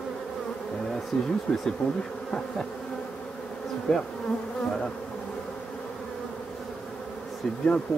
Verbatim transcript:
Euh, c'est juste, mais c'est pondu. Super. Voilà. C'est bien pondu.